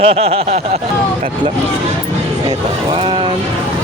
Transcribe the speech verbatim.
Tatlo. Ito, one,